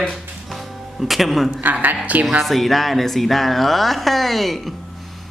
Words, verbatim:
เค็มอ่ะนัดเค็มครับสีได้เลยสีได้เอ้ย